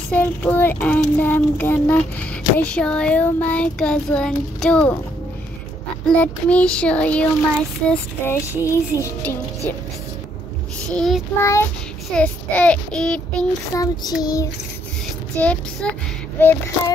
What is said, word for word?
Sulpur, and I'm gonna show you my cousin too. Let me show you my sister. She's eating chips. She's my sister eating some cheese chips with her